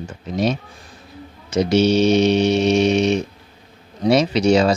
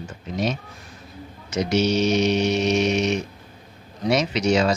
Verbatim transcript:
untuk ini. Jadi ini video